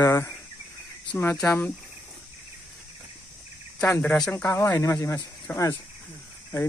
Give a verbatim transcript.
uh, semacam Chandra Sengkala ini Mas, Mas. Mas.